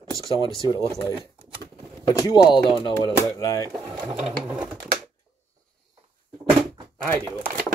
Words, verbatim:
just because I wanted to see what it looked like. But you all don't know what it looked like. I do.